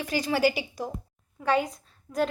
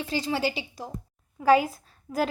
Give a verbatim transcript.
फ्रीजमध्ये टिकतो. गाईज, जर